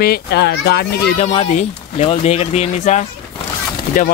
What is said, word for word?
මේ ගාඩන් එකේ ඉඩමදි ලෙවල් දෙකකට තියෙන නිසා ඉඩම